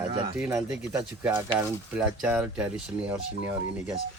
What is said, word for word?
Nah, jadi nanti kita juga akan belajar dari senior-senior ini guys.